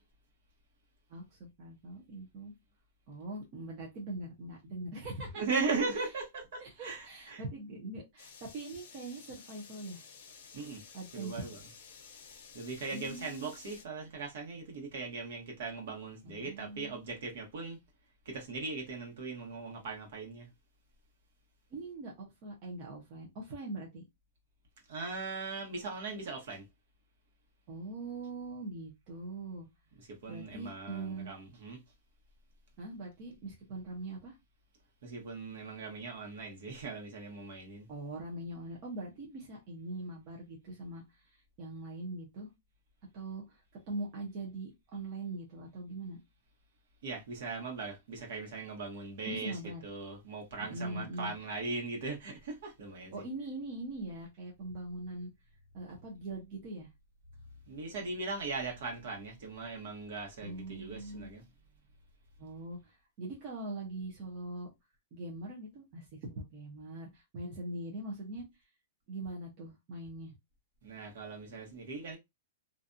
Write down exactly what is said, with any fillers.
Talk supragal ego. Oh, berarti benar nggak dengar. Berarti enggak. Tapi ini kayaknya survival ya. Mm-hmm. Survival. Lebih kayak game sandbox sih kalau rasanya gitu. Jadi kayak game yang kita ngebangun sendiri, mm-hmm. tapi objektifnya pun kita sendiri gitu yang nentuin mau ngapain-ngapainnya. Ini nggak offline, eh nggak offline, offline berarti? Uh, bisa online, bisa offline. Oh gitu. Meskipun berarti, emang uh, RAM. Hmm? Hah, berarti meskipun RAM-nya apa? Meskipun memang ramenya online sih kalau misalnya mau mainin. Oh, ramenya online. Oh, berarti bisa ini mabar gitu sama yang lain gitu? Atau ketemu aja di online gitu atau gimana? Iya, bisa mabar. Bisa kayak misalnya ngebangun base gitu, mau perang hmm, sama hmm. klan lain gitu. Lumayan sih. Oh, ini ini ini ya, kayak pembangunan uh, apa guild gitu ya? Bisa dibilang ya ada klan-klannya, cuma emang nggak segitu hmm. juga sebenarnya. Oh, jadi kalau lagi solo gamer gitu, asik solo gamer, main sendiri maksudnya gimana tuh mainnya? Nah, kalau misalnya sendiri kan